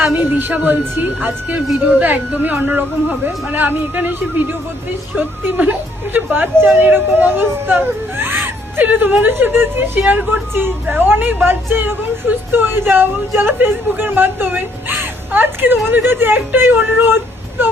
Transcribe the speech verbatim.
আমি দিশা বলছি। আজকের ভিডিওটা একদমই অন্যরকম হবে, মানে আমি এখানে এসে ভিডিও করতে সত্যি মানে বাচ্চার এরকম অবস্থা সেটা তোমাদের সাথে আজকে শেয়ার করছি। অনেক বাচ্চা এরকম সুস্থ হয়ে যাও যারা ফেসবুকের মাধ্যমে। আজকে তোমাদের কাছে একটাই অনুরোধ,